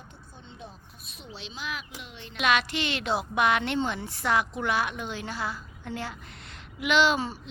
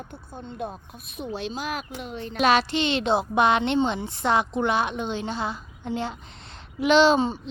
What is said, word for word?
ทุกคนดอกเขาสวยมากเลยนะเวลาที่ดอกบานนี่เหมือนซากุระเลยนะคะอันเนี้ยเริ่ม